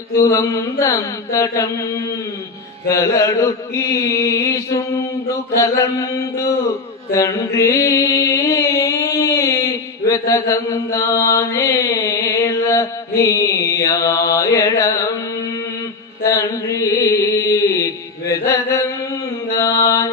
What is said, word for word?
తురందంతటం కలడు ఈసుండు కలండు తండ్రి వెతకంగానేల నీయాయడం తండ్రి వెతకంగా